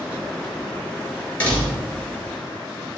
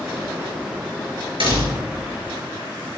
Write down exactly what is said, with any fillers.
(no speech)